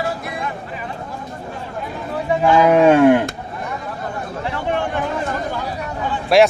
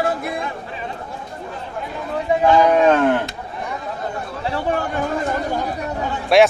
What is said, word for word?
भैया